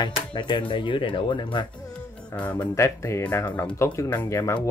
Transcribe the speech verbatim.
đây, đây trên đây dưới đầy đủ anh em ha. À, mình test thì đang hoạt động tốt chức năng giải mã